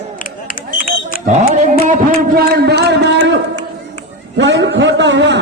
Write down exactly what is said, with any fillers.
और एक बार फिर पॉइंट बार बार पॉइंट खोता हुआ